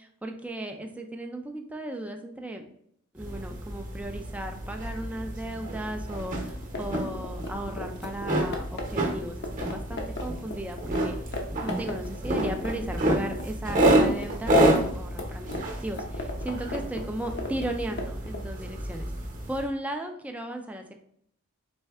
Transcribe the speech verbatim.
porque estoy teniendo un poquito de dudas entre, bueno, como priorizar pagar unas deudas o, o ahorrar para objetivos. Estoy bastante confundida porque, como te digo, no sé si debería priorizar pagar esa, esa deuda o ahorrar para mis objetivos. Siento que estoy como tironeando en dos direcciones. Por un lado, quiero avanzar hacia